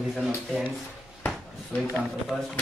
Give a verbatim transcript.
These are my pens. So example first